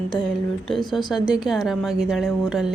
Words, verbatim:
ಅಂತ ಹೇಳ್ಬಿಟ್ಟು. ಸೊ ಸದ್ಯಕ್ಕೆ ಆರಾಮಾಗಿದ್ದಾಳೆ ಊರಲ್ಲಿ.